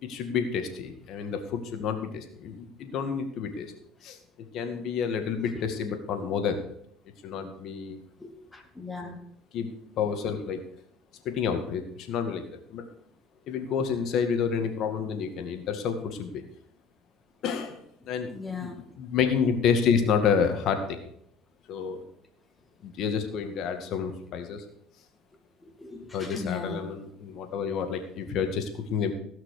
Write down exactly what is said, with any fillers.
it should be tasty. I mean, the food should not be tasty. It, it don't need to be tasty. It can be a little bit tasty, but not more than that. It should not be Yeah. keep ourselves like spitting out. It should not be like that. But if it goes inside without any problem, then you can eat. That's how food should be. And Yeah. making it tasty is not a hard thing. So you're just going to add some spices or just add a Yeah. lemon, whatever you want. Like if you're just cooking them